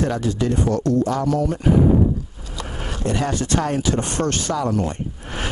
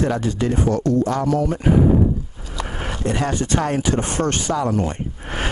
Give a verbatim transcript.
that I just did it for an ooh ah moment. It has to tie into the first solenoid.